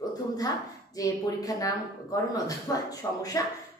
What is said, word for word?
প্রথম ধাপ যে পরীক্ষার নামকরণ অথবা সমস্যা